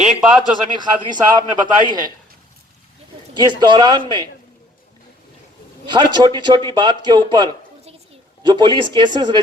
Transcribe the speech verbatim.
एक बात जो ज़मीर खादरी साहब ने बताई है कि इस दौरान में हर छोटी छोटी बात के ऊपर जो पुलिस केसेस